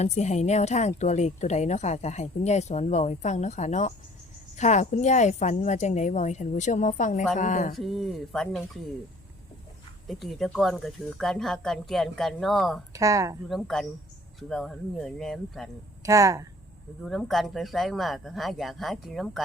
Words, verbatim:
มันสิให้แนวทางตัวเลขตัวใดเนาะค่ะก็ให้คุณยายสอนบอกให้ฟังเนาะค่ะเนาะค่ะคุณยายฝันว่าจังได๋บ่ให้ท่านผู้ชมมาฟังเลยค่ะฝันจังซี่ฝันจังซี่ตะกี้ตะก่อนก็ถือกันฮักกันแกนกันเนาะค่ะอยู่นำกันสิเว้าให้มันเหนื่อยแหนมสันค่ะอยู่นำกันไปไสมาก็หาอยากหากินนำกัน